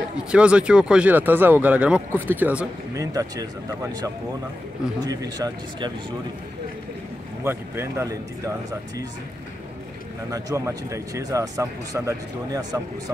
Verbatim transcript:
Ikibazo cy'uko Jira atazawugaragaramo kuko ufite ikibazo? Mimi nitacheza, nitakuwa nishapona. Hivi nishajisikia vizuri. Mungu akipenda leo nitaanza tizi. Na najua match nitaicheza one hundred percent, najidonea one hundred percent.